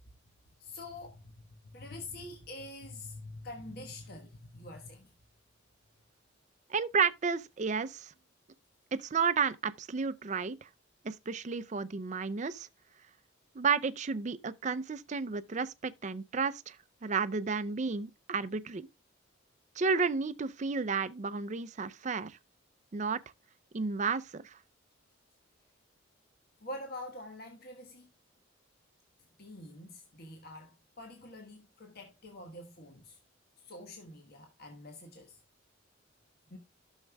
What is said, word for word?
So, privacy is conditional, you are saying. In practice, yes, it's not an absolute right, especially for the minors, but it should be a consistent with respect and trust rather than being arbitrary. Children need to feel that boundaries are fair, not invasive. What about online privacy? Teens, they are particularly protective of their phones, social media, and messages.